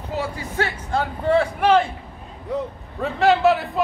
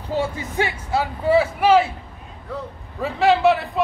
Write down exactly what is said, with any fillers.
forty-six and verse nine. Yo. Remember the